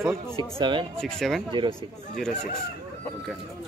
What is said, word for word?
four six seven six seven zero six zero six. Okay.